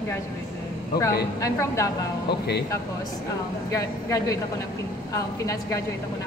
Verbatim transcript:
Graduated. Okay. From, I'm from Davao. Okay. Tapos, um, gra graduate ako ng fin um, finance graduate ako ng